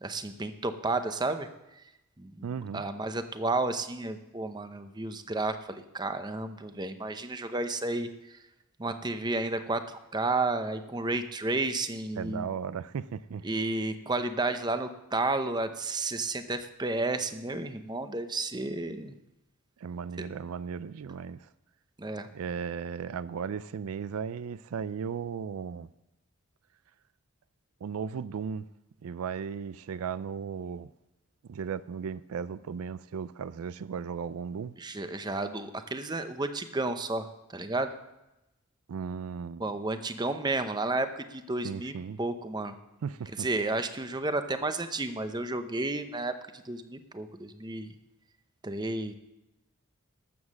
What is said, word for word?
assim, bem topada, sabe? Uhum. A mais atual, assim, é, pô, mano, eu vi os gráficos, falei, caramba, velho, imagina jogar isso aí numa T V ainda quatro K, aí com Ray É da Tracing hora. e, e qualidade lá no talo, a sessenta F P S, meu irmão, deve ser... É maneiro, é maneiro demais. É, É, agora esse mês aí saiu o novo Doom e vai chegar no direto no Game Pass. Eu tô bem ansioso, cara. Você já chegou a jogar algum Doom? já, já do, aqueles, é, o antigão só, tá ligado? Hum, Bom, o antigão mesmo, lá na época de dois sim, mil e sim. pouco, mano. Quer dizer, eu acho que o jogo era até mais antigo, mas eu joguei na época de dois mil e pouco, dois mil e três,